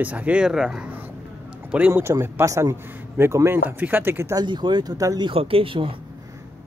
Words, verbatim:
esas guerras. Por ahí muchos me pasan, me comentan, fíjate que tal dijo esto, tal dijo aquello.